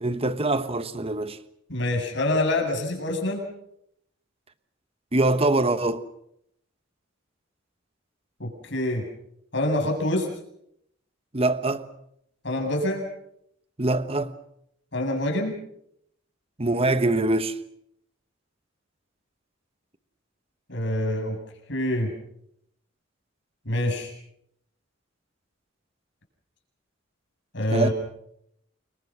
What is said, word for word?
انت بتلعب في ارسنال يا باشا. ماشي، هل انا لاعب اساسي في ارسنال؟ يعتبر اه. اوكي. هل انا خط وسط؟ لا. هل انا مدافع؟ لا. هل انا مهاجم؟ مهاجم يا باشا. آه، اوكي. ماشي. ها. آه.